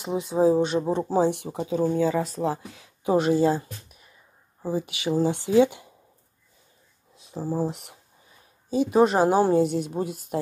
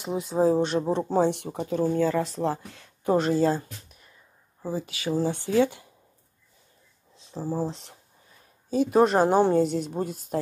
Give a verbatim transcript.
Свою уже бурукмансию, которая у меня росла, тоже я вытащила на свет. Сломалась. И тоже она у меня здесь будет стоять.